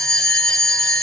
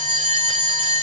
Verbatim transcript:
(no speech)